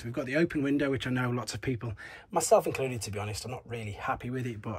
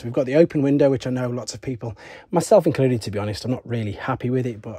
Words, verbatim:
We've got the open window, which I know lots of people, myself included, to be honest, I'm not really happy with it, but